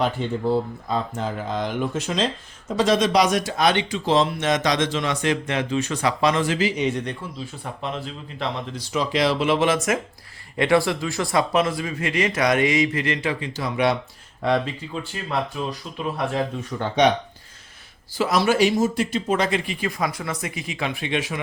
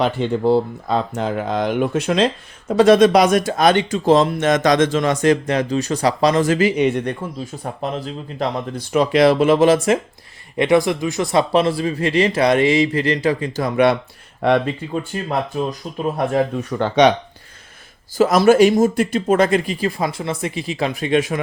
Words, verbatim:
পাঠিয়ে দেব আপনার লোকেশনে। তারপর যাদের বাজেট আর একটু কম তাদের জন্য আছে দুইশো ছাপ্পান্ন জিবি। এই যে দেখুন দুইশো ছাপ্পান্ন জিবি কিন্তু আমাদের স্টকে অ্যাভেলেবল আছে। এটা হচ্ছে দুইশো ছাপ্পান্ন জিবি ভেরিয়েন্ট, আর এই ভেরিয়েন্টটাও কিন্তু আমরা বিক্রি করছি মাত্র সতেরো হাজার দুশো টাকা। সো আমরা এই মুহূর্তে একটি প্রোডাক্টের কী কী ফাংশন আছে, কী কী কনফিগারেশন